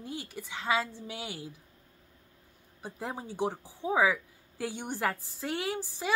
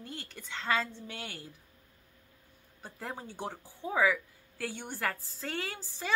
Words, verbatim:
unique. It's handmade. But then when you go to court, they use that same